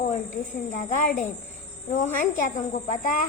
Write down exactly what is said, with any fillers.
Poetries in the garden. Rohan, क्या तुमको पता है